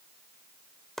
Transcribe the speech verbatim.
(no speech)